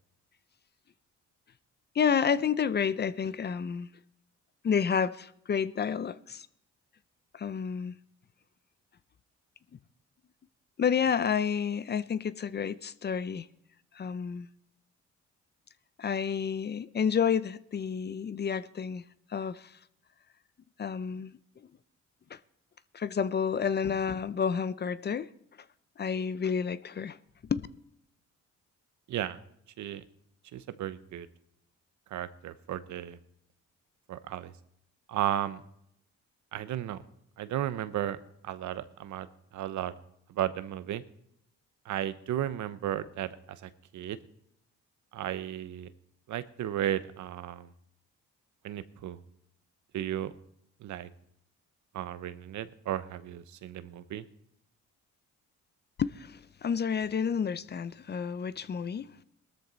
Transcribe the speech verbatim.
Yeah, I think they're great. I think um, they have great dialogues. Um, but yeah, I I think it's a great story. Um, I enjoyed the the acting of, um, for example, Elena Boham Carter. I really liked her. Yeah, she she's a very good character for the for Alice. Um, I don't know. I don't remember a lot about a lot about the movie. I do remember that as a kid, I like to read um Winnie Pooh. Do you like uh, reading it, or have you seen the movie? I'm sorry, I didn't understand uh, which movie.